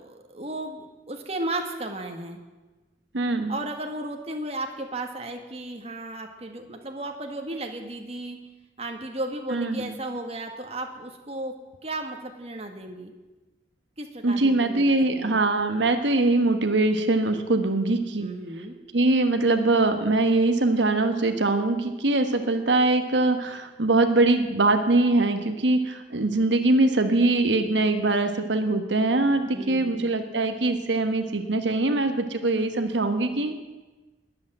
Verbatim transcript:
वो उसके मार्क्स कम आए हैं और हुँ। अगर वो रोते हुए आपके पास आए कि हाँ, आपके जो मतलब वो आपका जो भी लगे दीदी, आंटी जो भी बोले कि ऐसा हुँ। हो गया, तो आप उसको क्या मतलब प्रेरणा देंगी? किस प्रकार जी, की मैं तो प्रेरणा दे यही सकती हैं? हाँ, मैं तो यही मोटिवेशन उसको दूँगी कि हुँ, हुँ। कि मतलब मैं यही समझाना उसे चाहूँगी कि असफलता एक बहुत बड़ी बात नहीं है क्योंकि ज़िंदगी में सभी एक ना एक बार असफल होते हैं और देखिए मुझे हुँ। लगता है कि इससे हमें सीखना चाहिए। मैं उस बच्चे को यही समझाऊँगी कि